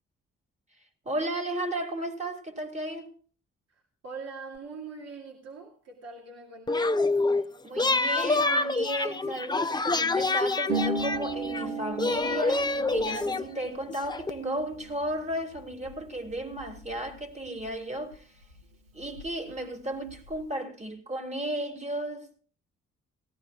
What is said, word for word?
Hola Alejandra, ¿cómo estás? ¿Qué tal te ha ido? Hola, muy muy bien. ¿Y tú? ¿Qué tal? ¿Qué me cuentas? Muy bien, muy bien, ¿sabes? Estaba pensando como en mi familia, porque yo no sé si te he contado que tengo un chorro de familia porque es demasiada que te diría yo y que me gusta mucho compartir con ellos.